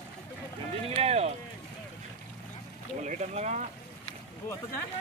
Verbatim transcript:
जल्दी निकले आयो वो लेट हम लगा वो आता है।